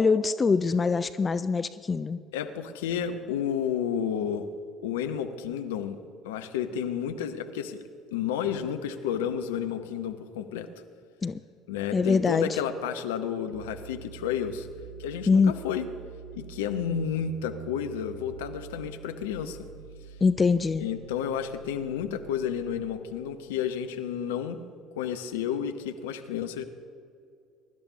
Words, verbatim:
Hollywood Studios, mas acho que mais do Magic Kingdom. É porque o, o Animal Kingdom, eu acho que ele tem muitas... É porque assim, nós nunca exploramos o Animal Kingdom por completo. É, né? É verdade. Tem toda aquela parte lá do, do Rafiki Trails que a gente hum. nunca foi. E que é muita coisa voltada justamente para criança. Entendi. Então eu acho que tem muita coisa ali no Animal Kingdom que a gente não conheceu e que com as crianças